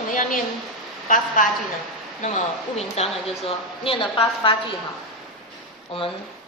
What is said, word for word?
我们要念八十八句呢，那么顾名思义呢，就是说念了八十八句哈，我们